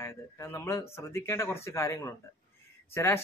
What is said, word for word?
ആയത്. നമ്മൾ ശ്രദ്ധിക്കേണ്ട കുറച്ച് കാര്യങ്ങളുണ്ട്. ശരാശരി